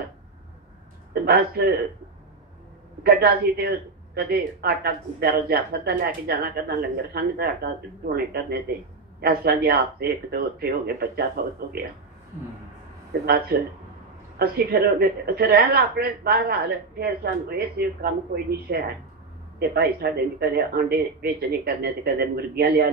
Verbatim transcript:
ਤੇ ਬਸ ਗੱਡਾ ਸੀ ਤੇ ਕਦੇ ਆਟਾ ਬੈਰਲ ਜਾਫਰ ਦਾ ਲੈ ਕੇ ਜਾਣਾ, ਕਦਾ ਲੰਗਰ ਖਾਣੇ ਦਾ ਆਟਾ ਢੋਣੇ ਕਰਨੇ ਤੇ ਇਸ ਤਰ੍ਹਾਂ ਦੀ ਆਪ ਤੇ ਇੱਕ ਤਾਂ ਉੱਥੇ ਹੋ ਗਏ, ਬੱਚਾ ਫੌਤ ਹੋ ਗਿਆ। ਤੇ ਬਸ ਅਸੀਂ ਫਿਰ ਉੱਥੇ ਰਹਿਣ ਆਪਣੇ ਬਾਹਰ ਹਾਲ। ਫਿਰ ਸਾਨੂੰ ਇਹ ਸੀ ਕੰਮ ਕੋਈ ਨਹੀਂ ਸ਼ਹਿਰ ਤੇ ਭਾਈ ਸਾਡੇ ਨੇ ਕਦੇ ਆਂਡੇ ਵੇਚਣੇ ਕਰਨੇ ਤੇ ਕਦੇ ਮੁਰਗੀਆਂ ਲਿਆ